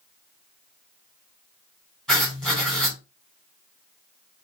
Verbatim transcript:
(no speech)